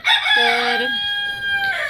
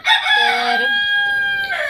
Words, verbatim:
तर